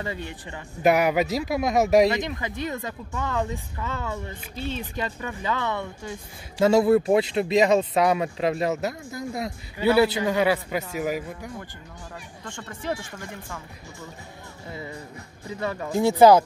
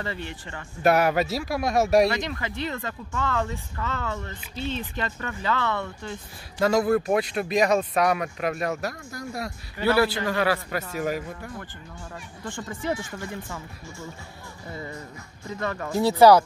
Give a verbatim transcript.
до вечера. Да, Вадим помогал, да. Вадим и... ходил, закупал, искал, списки отправлял, то есть... На новую почту бегал, сам отправлял, да, да, да. Когда Юля очень много раз просила да, его, да. Очень много раз. То, что просила, то, что Вадим сам как бы был, э, предлагал. Инициатор.